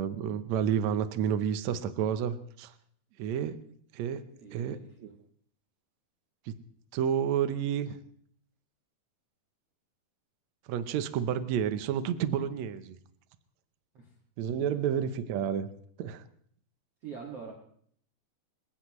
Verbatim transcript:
va lì, va un attimino vista sta cosa. E, e, e pittori Francesco Barbieri, sono tutti bolognesi. Bisognerebbe verificare. Sì, allora.